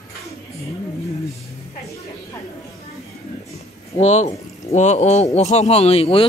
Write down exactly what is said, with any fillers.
我我我我晃晃而已，我又。